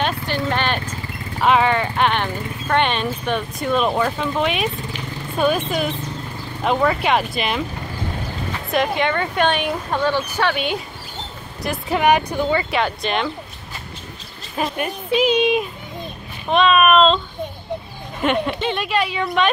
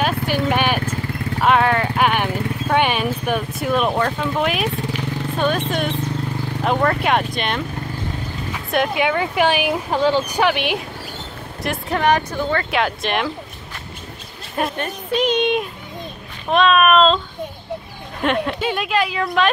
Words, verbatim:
Justin met our um, friends, the two little orphan boys. So this is a workout gym. So if you're ever feeling a little chubby, just come out to the workout gym. Let's see. Wow. Look at your mustache.